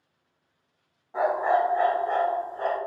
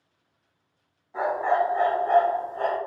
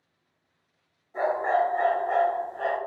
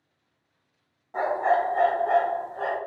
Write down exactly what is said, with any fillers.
(no speech)